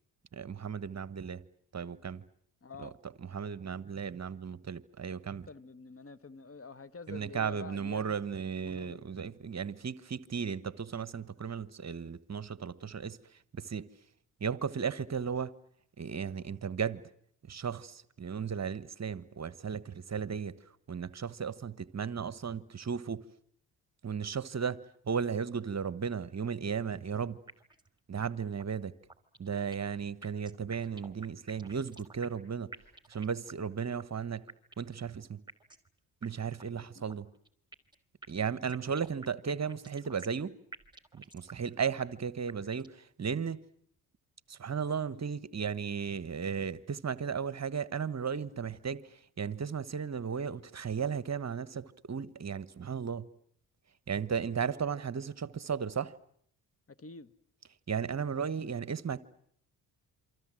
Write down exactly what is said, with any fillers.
آه، محمد بن عبد الله. طيب وكمل. لا، اه. طب محمد بن عبد الله بن عبد المطلب، ايوه كمل. مطلب ابن مناف ابن او هكذا ابن كعب، بيجي ابن مر، بعديها. ابن وزي- يعني في في كتير، انت بتوصل مثلا تقريبا ال اتناشر تلتاشر اسم. بس يبقى في الاخر كده اللي هو يعني انت بجد الشخص اللي انزل عليه الاسلام وارسل لك الرساله ديت، وانك شخص اصلا تتمنى اصلا تشوفه، وان الشخص ده هو اللي هيسجد لربنا يوم القيامه يا رب. ده عبد من عبادك، ده يعني كان يتبعني من دين الاسلام، يسجد كده ربنا عشان بس ربنا يعفو عنك، وانت مش عارف اسمه، مش عارف ايه اللي حصل له. يعني انا مش هقول لك انت كده كده مستحيل تبقى زيه، مستحيل اي حد كده كده يبقى زيه، لان سبحان الله لما تيجي يعني آه، تسمع كده اول حاجه، انا من رايي انت محتاج يعني تسمع السيره النبويه وتتخيلها كده مع نفسك وتقول يعني سبحان الله. يعني انت انت عارف طبعا حادثه شق الصدر، صح؟ اكيد. يعني انا من رايي يعني اسمع